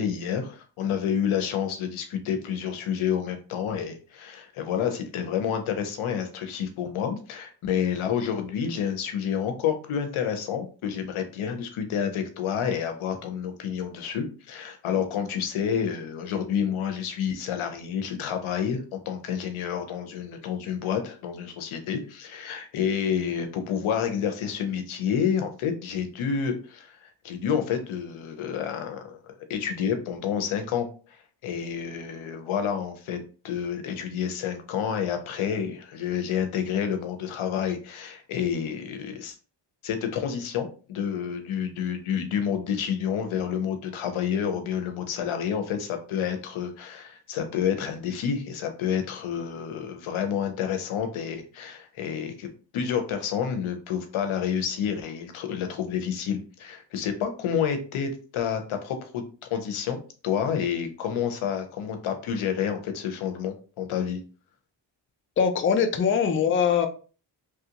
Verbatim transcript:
hier. On avait eu la chance de discuter plusieurs sujets en même temps et, et voilà, c'était vraiment intéressant et instructif pour moi. Mais là, aujourd'hui, j'ai un sujet encore plus intéressant que j'aimerais bien discuter avec toi et avoir ton opinion dessus. Alors, comme tu sais, euh, aujourd'hui, moi, je suis salarié, je travaille en tant qu'ingénieur dans une, dans une boîte, dans une société. Et pour pouvoir exercer ce métier, en fait, j'ai dû j'ai dû en fait euh, un- étudier pendant cinq ans. Et euh, voilà, en fait, euh, étudier cinq ans et après, je- j'ai intégré le monde du travail. Et euh, cette transition de, du, du, du, du monde d'étudiant vers le mode de travailleur ou bien le mode salarié, en fait, ça peut être, ça peut être un défi et ça peut être euh, vraiment intéressant et, et que plusieurs personnes ne peuvent pas la réussir et ils tr- la trouvent difficile. Je sais pas comment était ta, ta propre transition, toi, et comment ça, comment t'as pu gérer en fait ce changement dans ta vie. Donc honnêtement, moi,